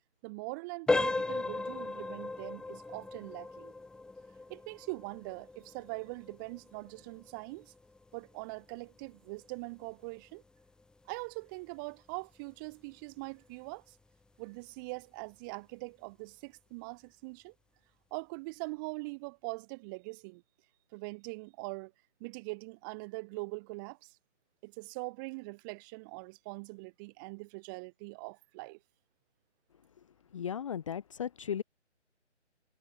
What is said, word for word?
The moral and practical will to implement them is often lacking. It makes you wonder if survival depends not just on science, but on our collective wisdom and cooperation. I also think about how future species might view us. Would they see us as the architect of the sixth mass extinction? Or could we somehow leave a positive legacy, preventing or mitigating another global collapse? It's a sobering reflection on responsibility and the fragility of life. Yeah, that's a chilling